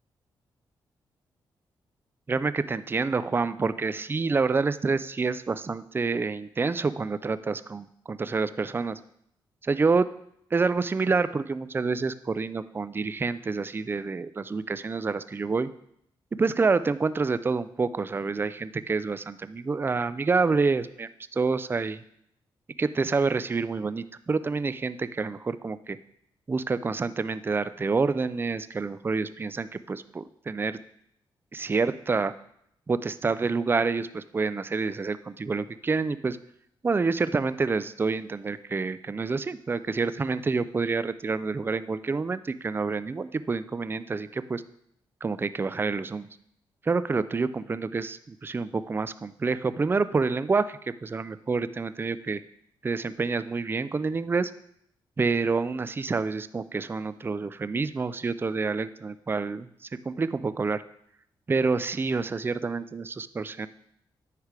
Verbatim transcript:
Créeme que te entiendo, Juan, porque sí, la verdad el estrés sí es bastante eh, intenso cuando tratas con, con terceras personas. O sea, yo es algo similar porque muchas veces coordino con dirigentes así de, de las ubicaciones a las que yo voy. Y pues claro, te encuentras de todo un poco, ¿sabes? Hay gente que es bastante amigo- amigable, es muy amistosa y, y que te sabe recibir muy bonito. Pero también hay gente que a lo mejor como que busca constantemente darte órdenes, que a lo mejor ellos piensan que pues por tener cierta potestad del lugar, ellos pues pueden hacer y deshacer contigo lo que quieren y pues bueno, yo ciertamente les doy a entender que, que no es así, o sea, que ciertamente yo podría retirarme del lugar en cualquier momento y que no habría ningún tipo de inconveniente, así que pues como que hay que bajarle los humos. Claro que lo tuyo comprendo que es inclusive un poco más complejo, primero por el lenguaje, que pues a lo mejor tengo entendido que te desempeñas muy bien con el inglés, pero aún así, sabes, es como que son otros eufemismos y otro dialecto en el cual se complica un poco hablar. Pero sí, o sea, ciertamente en estos call centers.